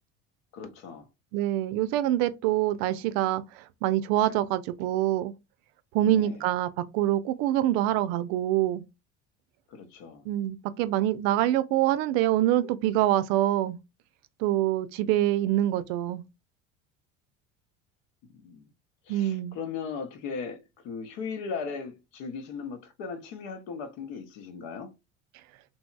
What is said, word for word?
그렇죠. 네. 요새 근데 또 날씨가 많이 좋아져 가지고 네. 봄이니까 밖으로 꽃구경도 하러 가고 그렇죠. 음 밖에 많이 나가려고 하는데요. 오늘은 또 비가 와서 또 집에 있는 거죠. 음. 음. 그러면 어떻게 그 휴일 날에 즐기시는 뭐 특별한 취미 활동 같은 게 있으신가요?